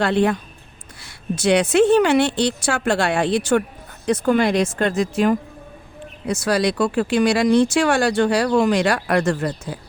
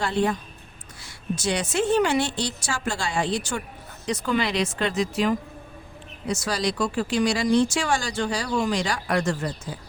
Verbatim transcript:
लगा लिया। जैसे ही मैंने एक चाप लगाया, ये छोट इसको मैं इरेज कर देती हूँ इस वाले को, क्योंकि मेरा नीचे वाला जो है वो मेरा अर्धवृत्त है।